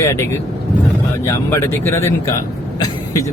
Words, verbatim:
Adik, jam pada tiga dan ka.